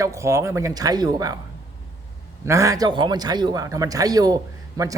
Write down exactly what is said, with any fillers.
เจ้าของมันยังใช้อยู่เปล่านะฮะเจ้าของมันใช้อยู่เปล่าถ้ามันใช้อยู่มัน